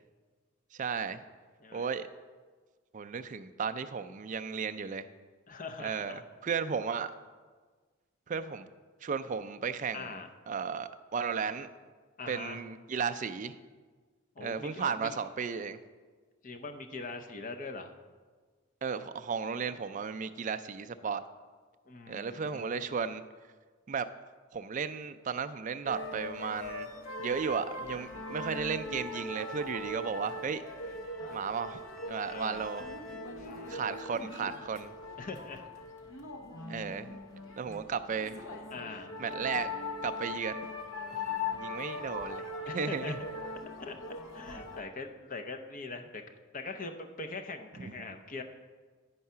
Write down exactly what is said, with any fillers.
ใช่ใช่ไหม โอ้ยผมนึกถึงตอนที่ผมยังเรียนอยู่เลยเออ เพื่อนผมอ่ะเพื่อนผมชวนผมไปแข่งอ่าเอ่อวาโลแรนต์เป็นอ่าฮะกีฬาสีเอโอ้มีอเพิ่งผ่านมามีสองปีเองจริงว่ามีกีฬาสีแล้วด้วยเหรอเออของโรงเรียนผมอะมันมีกีฬาสีสปอร์ตอืเออแล้วเพื่อนผมก็เลยชมวนแบบผมเล่นตอนนั้นผมเล่นดอทไปประมาณเยอะอยู่อ่ะยังไม่ค่อยได้เล่นเกมยิงเลยเพื่อนอยู่ดีก็บอกว่าเฮ้ยหมาเปล่ามาเอมาโลอ ขาดคนขาดคน เออแล้วผมก็กลับไปอ่า แมตช์แรกกลับไปเยือนยิงไม่โดนเลย แต่ก็แต่ก็นี่นะแต่แต่ก็คือเป็นแค่แข่งแข่งขันเกียร์